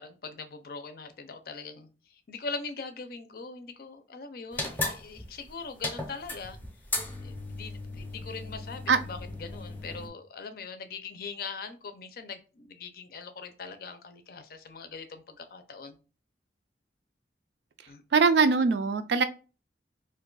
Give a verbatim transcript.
'Pag 'pag nabo-broken hearted ako talagang hindi ko alam yung gagawin ko, hindi ko alam mo yun? Eh, siguro gano'n talaga. Eh, di di ko rin masabi Ah kung bakit gano'n, pero alam mo yun, nagiging hingahan ko minsan nag nagiging ano ko rin talaga ang kalikasan sa mga ganitong pagkakataon. Hmm. Parang ano 'no, tala